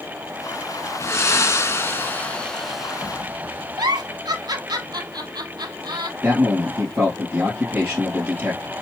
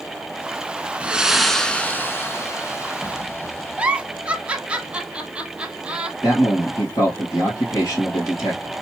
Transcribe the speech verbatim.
That moment, he felt that the occupation of a detective